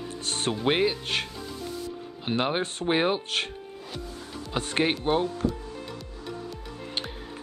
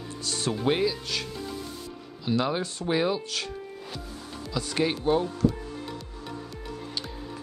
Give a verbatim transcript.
switch, another switch, a skate rope,